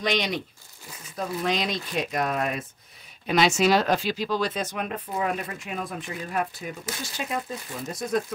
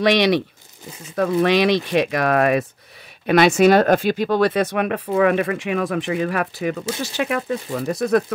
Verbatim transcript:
Lanny. This is the Lanny kit, guys. And I've seen a, a few people with this one before on different channels. I'm sure you have too. But we'll just check out this one. This is a